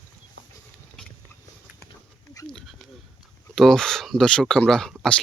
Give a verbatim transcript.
তো দর্শক আমরা আসলাম